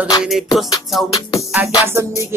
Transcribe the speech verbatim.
and they pussy told me I got some niggas.